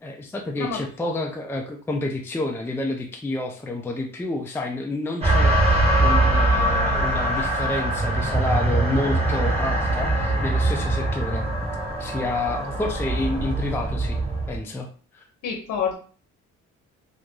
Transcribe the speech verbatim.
Eh, il fatto che No, c'è ma poca c- eh, competizione a livello di chi offre un po' di più, sai, n- non c'è un, eh, una differenza di salario molto alta nello stesso settore, sia forse in, in privato sì, penso. sì, forse.